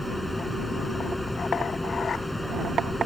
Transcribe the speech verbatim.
(no speech)